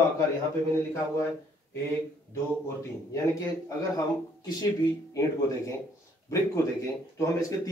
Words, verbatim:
आकार यहाँ पे मैंने लिखा हुआ है एक, दो और तीन, यानी कि अगर हम किसी भी ईंट को देखें, ब्रिक को देखें, तो हम इसके